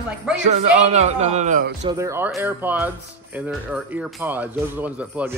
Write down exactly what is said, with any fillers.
Like, bro, you're so, saying oh, no, it wrong. no, no, no. So there are AirPods and there are ear pods. Those are the ones that plug in.